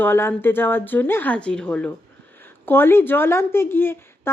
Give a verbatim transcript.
জল আনতে যাওয়ার জন্য হাজির হলো। কলি জল আনতে গিয়ে